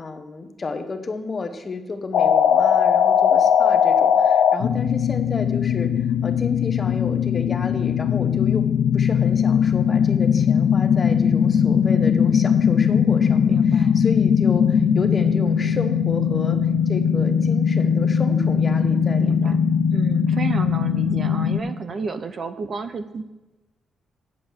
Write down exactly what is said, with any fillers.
嗯，找一个周末去做个美容啊，然后做个 SPA 这种。然后但是现在就是，呃，经济上又有这个压力，然后我就又不是很想说把这个钱花在这种所谓的这种享受生活上面，明白。所以就有点这种生活和这个精神的双重压力在里明白，面。嗯，非常能理解啊，因为可能有的时候不光是自